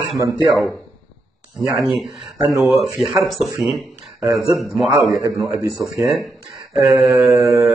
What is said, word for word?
اللحمه نتاعو يعني انه في حرب صفين ضد معاويه ابن ابي سفيان